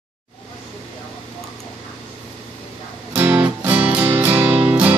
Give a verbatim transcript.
(no speech)